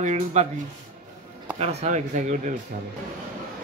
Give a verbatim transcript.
বাদি তারা সারা কিছু আগে ওটা হবে।